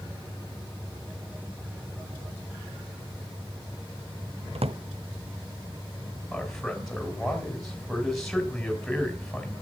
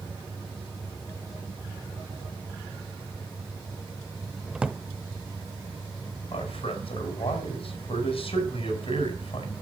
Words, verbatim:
Our friends are wise, for it is certainly a very fine